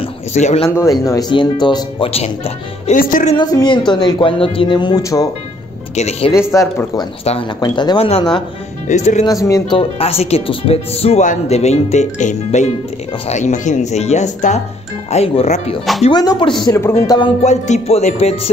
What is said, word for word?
Estoy hablando del novecientos ochenta. Este renacimiento, en el cual no tiene mucho que dejé de estar, porque bueno, estaba en la cuenta de Banana. Este renacimiento hace que tus pets suban de veinte en veinte. O sea, imagínense, ya está algo rápido. Y bueno, por si se lo preguntaban cuál tipo de pets